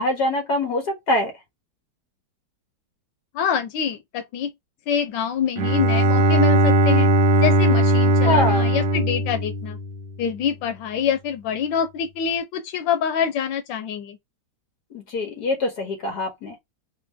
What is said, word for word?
बाहर जाना कम हो सकता है? हाँ जी, तकनीक से गाँव में ही नए मौके मिल सकते हैं, जैसे मशीन चलाना अच्छा। या फिर डेटा देखना। फिर भी पढ़ाई या फिर बड़ी नौकरी के लिए कुछ युवा बाहर जाना चाहेंगे। जी, ये तो सही कहा आपने।